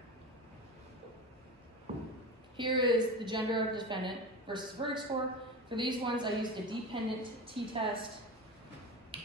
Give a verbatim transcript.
Here is the gender of the defendant versus verdict score. For these ones, I used a dependent t-test.